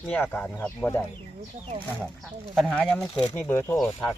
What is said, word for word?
มีอาการครับบ่ได้นะครับปัญหายังมันเกิดมีเบอร์โทรทัก